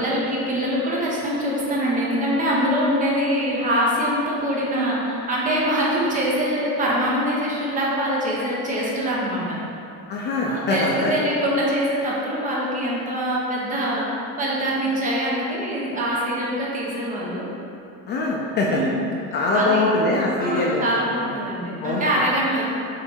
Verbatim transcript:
పిల్లలకి పిల్లలకి కూడా ఖచ్చితంగా చూపిస్తానండి. ఎందుకంటే అందులో ఉండేది హాస్యంతో కూడిన అంటే వాళ్ళు చేసేది పరమాన్నమైజేషన్‌లాగా వాళ్ళు చేసేది చేష్టలనమాట. ఆహా! తెలిసి తెలియకుండా చేసే తప్పులు వాళ్ళకి ఎంత పెద్ద ఫలితాన్నిచ్చాయన్నది ఆ సీరియల్‌గా తీసేవాళ్ళు. ఆ! చాలా అది బావుంటుందే ఆ ఆ! సీరియలు. చాలా బావుంటదండి. అంటే అవును. అరగంట